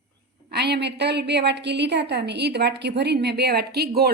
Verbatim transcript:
અહીંયા મેં તલ બે વાટકી લીધા હતા ને એ જ વાટકી ભરીને મેં બે વાટકી ગોળ